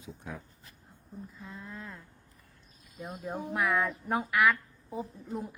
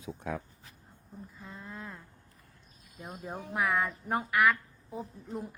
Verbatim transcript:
สุขครับขอบคุณค่ะเดี๋ยวเดี๋ยวมาน้องอาร์ตพบลุง